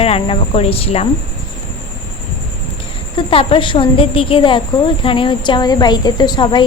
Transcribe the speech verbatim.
রান্না করেছিলাম। তো তারপর সন্ধ্যের দিকে দেখো এখানে হচ্ছে আমাদের বাড়িতে তো সবাই